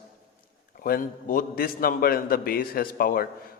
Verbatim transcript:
when both this number and the base has power,